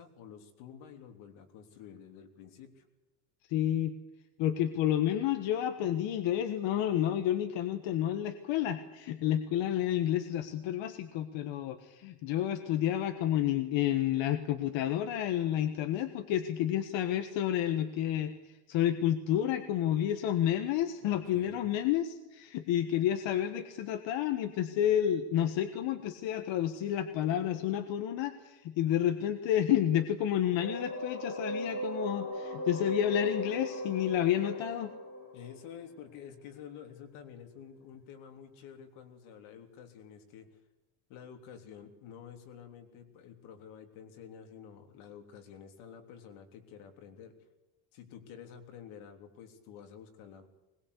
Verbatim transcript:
o los tumba y los vuelve a construir desde el principio. Sí, porque por lo menos yo aprendí inglés, no, no, irónicamente no en la escuela. En la escuela el inglés era súper básico, pero yo estudiaba como en, in- en la computadora, en la internet, porque si quería saber sobre lo que, sobre cultura, como vi esos memes, los Ok, primeros memes, y quería saber de qué se trataban, y empecé, el- no sé cómo empecé a traducir las palabras una por una, y de repente, después como en un año después, ya sabía cómo ya sabía hablar inglés y ni lo había notado. eso es, porque es que eso, es lo- eso también es un, un tema muy chévere cuando se habla de educación, y es que la educación no es solamente pa- el profe va y te enseña, sino la educación está en la persona que quiere aprender. Si tú quieres aprender algo, pues tú vas a buscar la